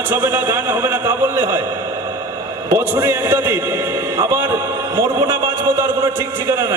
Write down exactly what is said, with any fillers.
হবে না, গান হবে না তা বললে হয়? বছরে একটা দিন, আবার মরবো না বাঁচবো তার কোনো ঠিক ঠিকানা নাই।